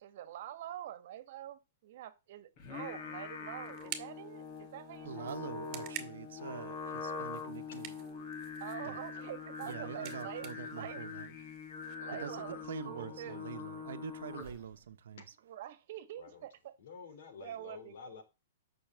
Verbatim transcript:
Is it Lalo or Lalo? You have, is it, oh, Lalo. Is that it? Is that how you say it? Lalo, actually, it's a Hispanic nickname. Oh, okay, because I yeah, was like, Lalo. Yeah, Lalo. It doesn't look play in words, so Lalo. I do try to lay low sometimes. Right? No, not lay low, Lala.